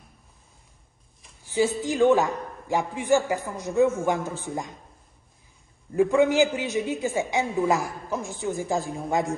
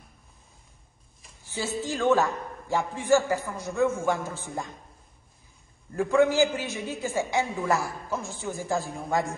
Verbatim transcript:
Ce stylo-là, il y a plusieurs personnes, je veux vous vendre cela. Le premier prix, je dis que c'est un dollar. Comme je suis aux États-Unis, on va dire